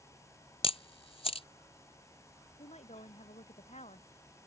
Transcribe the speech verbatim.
We might go and have a look at the palace.